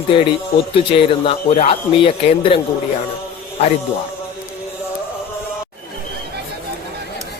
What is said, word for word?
തേടി ഒത്തുചേരുന്ന ഒരു ആത്മീയ കേന്ദ്രം കൂടിയാണ് ഹരിദ്വാർ.